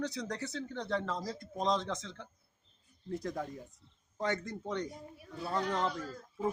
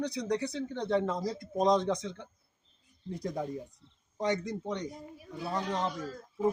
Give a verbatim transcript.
শুনেছেন দেখেছেন কিনা জানি না, আমি একটি পলাশ গাছের নিচে দাঁড়িয়ে আছি। কয়েকদিন পরে রাঙাবে।